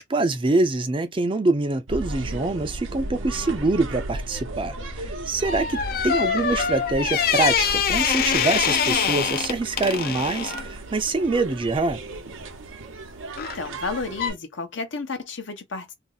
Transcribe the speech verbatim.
Tipo, às vezes, né, quem não domina todos os idiomas fica um pouco inseguro para participar. Será que tem alguma estratégia prática para incentivar essas pessoas a se arriscarem mais, mas sem medo de errar? Então, valorize qualquer tentativa de participação